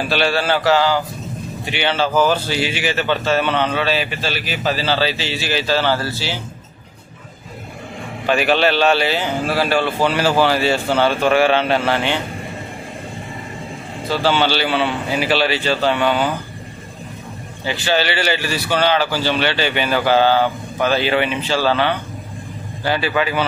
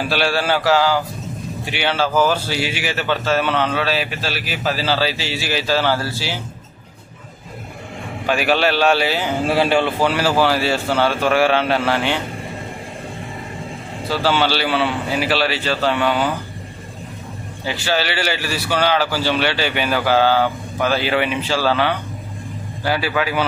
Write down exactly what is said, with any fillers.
ఎంత లేదన్నా ఒక త్రీ అండ్ హాఫ్ అవర్స్ ఈజీగా అయితే పడుతుంది. మనం అన్లోడ్ అయిపోతలకి పదిన్నర అయితే ఈజీగా అవుతుంది నాకు తెలిసి. పది కల్లా వెళ్ళాలి, ఎందుకంటే వాళ్ళు ఫోన్ మీద ఫోన్ అయితే చేస్తున్నారు త్వరగా రండి అన్న అని. చూద్దాం మళ్ళీ మనం ఎన్ని కల్లా రీచ్ అవుతాం. మేము ఎక్స్ట్రా ఎల్ఈడి లైట్లు తీసుకుని ఆడ కొంచెం లేట్ అయిపోయింది, ఒక పద ఇరవై నిమిషాల దానా. ఇలాంటి పాటికి మనం